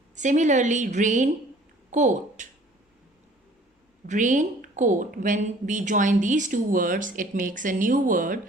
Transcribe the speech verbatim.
Similarly, rain coat. Rain coat, when we join these two words, it makes a new word